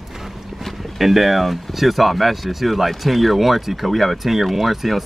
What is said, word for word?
And then she was talking about shit. She was like ten year warranty, cause we have a ten year warranty on